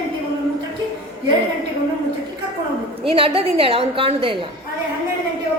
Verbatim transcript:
ಮೂತ್ರಕ್ಕೆ ಎರಡು ಗಂಟೆಗೊಮ್ಮೆ ಮೂತ್ರಕ್ಕೆ ಕರ್ಕೊಂಡು ಹೋಗ್ಬೇಕು. ನೀನು ಅಡ್ಡದಿಂದ ಹೇಳ, ಅವ್ನು ಕಾಣುದೇ ಇಲ್ಲ. ಅದೇ ಹನ್ನೆರಡು ಗಂಟೆ